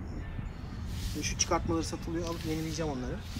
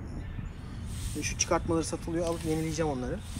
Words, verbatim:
Şu çıkartmaları satılıyor. Alıp yenileyeceğim onları.